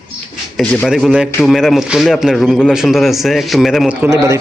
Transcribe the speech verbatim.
এই যে বাড়িগুলো একটু মেরামত করলে আপনার রুমগুলো সুন্দর আছে, একটু মেরামত করলে বাড়ি